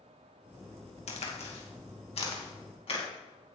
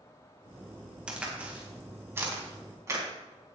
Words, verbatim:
(no speech)